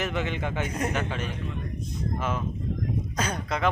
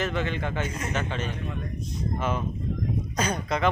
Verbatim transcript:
बघेल काका इथे सीधा कडे. हो काका